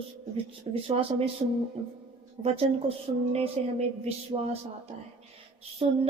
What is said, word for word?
विश्वास हमें सुन वचन को सुनने से हमें विश्वास आता है। सुनना